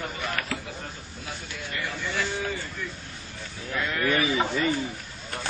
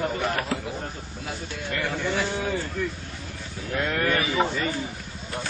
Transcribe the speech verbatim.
Hey, hey.